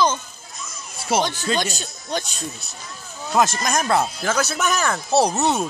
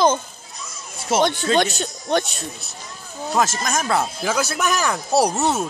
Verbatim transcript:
It's cool. What's, Good what's, game. What's, Come on, shake my hand, bro. You're not gonna shake my hand. Oh, rude.